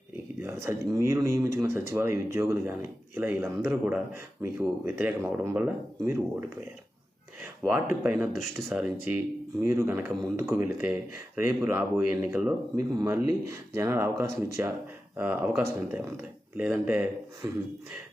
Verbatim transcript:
మీరు నియమించుకున్న సచివాలయ ఉద్యోగులు కానీ ఇలా వీళ్ళందరూ కూడా మీకు వ్యతిరేకం అవడం వల్ల మీరు ఓడిపోయారు. వాటిపైన దృష్టి సారించి మీరు కనుక ముందుకు వెళితే రేపు రాబోయే ఎన్నికల్లో మీకు మళ్ళీ జనాలు అవకాశం ఇచ్చే అవకాశం ఎంతే ఉంది. లేదంటే